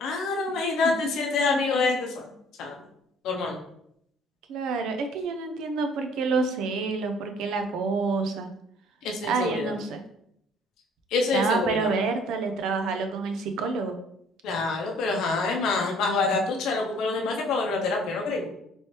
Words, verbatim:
Ah, no, imagínate, siete amigos este son, o sea, normal. Claro, es que yo no entiendo por qué los celos, por qué la cosa. Esa Ah, yo no inseguridad. sé. Esa No, pero inseguridad. Bertale, trabajalo con el psicólogo. Claro, pero ajá, es más, más barato echar a ocupar a los demás que pagar una terapia, ¿no crees?